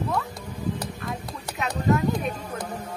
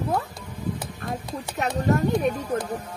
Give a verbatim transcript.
আর ফুচকাগুলো আমি রেডি করবো।